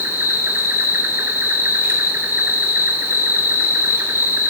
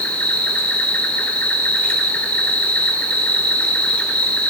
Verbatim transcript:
(no speech)